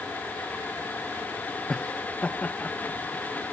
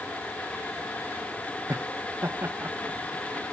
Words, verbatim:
(no speech)